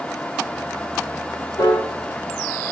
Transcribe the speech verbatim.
(no speech)